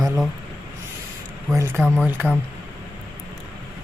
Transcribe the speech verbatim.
hello, welcome welcome